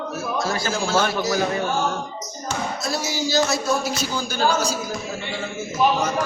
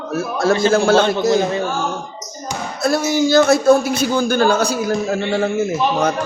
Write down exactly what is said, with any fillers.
Alam nilang malaki ka eh. Alam niyo niya, kahit kaunting segundo na lang kasi ilan ano na lang yun eh. Mga